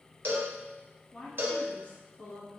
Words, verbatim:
Why is this full of